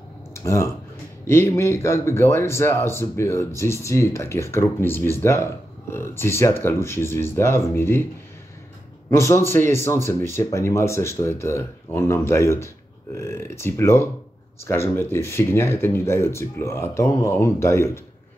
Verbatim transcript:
И мы как бы говорим о десяти таких крупных звездах, десятка лучших звезда в мире. Но Солнце есть Солнце, мы все понимаем, что это, он нам дает тепло, скажем, это фигня, это не дает тепло, а то он дает.